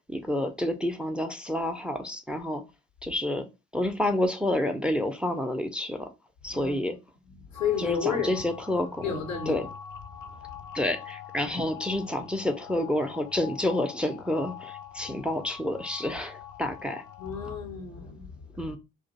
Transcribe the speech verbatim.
一个这个地方叫 Slough House，然后就是都是犯过错的人被流放到那里去了，所以就是讲这些特工，对对，然后就是讲这些特工，然后拯救了整个情报处的事，大概，嗯嗯。